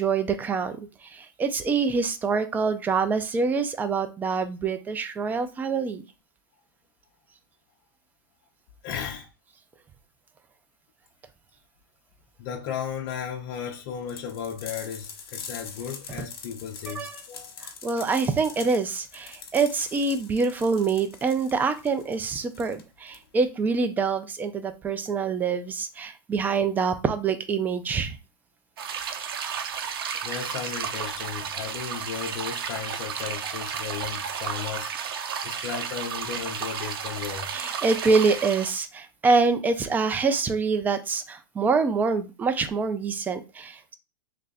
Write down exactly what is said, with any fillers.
enjoy The Crown. It's a historical drama series about the British royal family. The Crown, I have heard so much about that. Is it's as good as people say. Well, I think it is. It's a beautiful made, and the acting is superb. It really delves into the personal lives behind the public image. That sounds interesting. I do enjoy those kinds of characters-driven dramas. It's like a window into a different world. It really is. And it's a history that's more, more, much more recent.